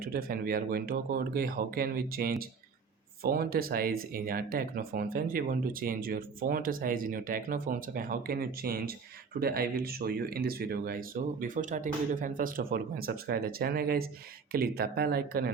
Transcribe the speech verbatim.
Today friend we are going to talk about okay, how can we change font size in your Technophone. Friends, you want to change your font size in your Technophone, so how can you change? Today I will show you in this video guys. So before starting video friend, first of all go and subscribe the channel guys, click the bell icon and